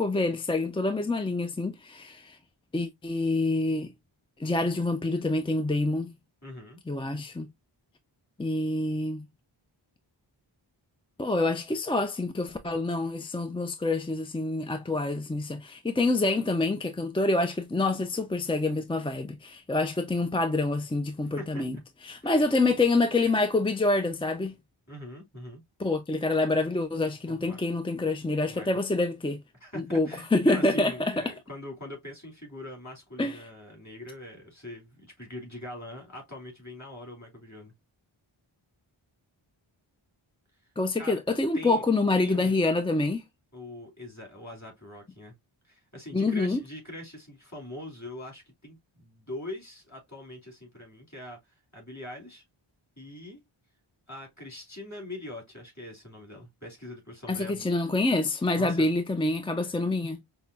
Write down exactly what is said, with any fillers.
Pô, velho, eles seguem toda a mesma linha, assim. E, e Diários de um Vampiro também tem o Damon, Uhum. eu acho. E, pô, eu acho que só, assim, que eu falo, não, esses são os meus crushes, assim, atuais, assim, de série. E tem o Zayn também, que é cantor, eu acho que, nossa, ele super segue a mesma vibe. Eu acho que eu tenho um padrão, assim, de comportamento. Mas eu também tenho naquele Michael B. Jordan, sabe? Uhum. Uhum. Pô, aquele cara lá é maravilhoso, acho que não tem quem não tem crush nele. Acho que até você deve ter, um pouco. Assim, é, quando, quando eu penso em figura masculina negra, é, você, tipo, de de galã, atualmente vem na hora o Michael B. Jordan. Com certeza. Cara, Eu tenho um tem, pouco no marido da tem Rihanna também. o, Exa- o A$ap Rocky, né? Assim, de crush, Uhum. de crush, assim, famoso, eu acho que tem dois atualmente, assim, pra mim, que é a, a Billie Eilish e a Christina Milioti, acho que é esse o nome dela. Pesquisa depois sua Essa mulher. Cristina eu não conheço, mas a Nossa, Billie também acaba sendo minha.